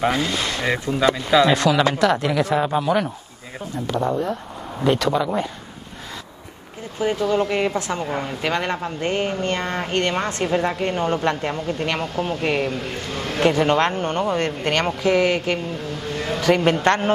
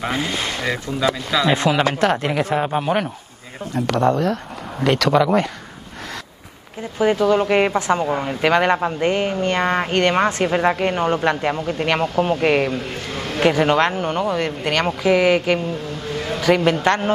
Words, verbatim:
Pan es fundamental. Es fundamental, tiene que estar pan moreno. Emplatado ya, listo para comer. Que después de todo lo que pasamos con el tema de la pandemia y demás, sí es verdad que nos lo planteamos que teníamos como que, que renovarnos, ¿no? Teníamos que, que reinventarnos.